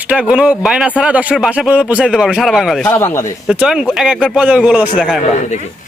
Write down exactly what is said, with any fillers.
কোনো বায়না ছাড়া দর্শকের বাসা পর্যন্ত পৌঁছে দিতে পারবেন সারা বাংলাদেশ সারা বাংলাদেশ তো চলেন এক এক করে পর্যায়ে গুলো দর্শক দেখাই আমরা দেখি।